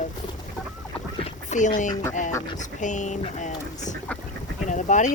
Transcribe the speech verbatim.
feeling and pain, and you know, the body